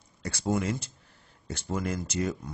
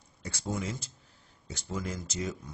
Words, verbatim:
exponent exponent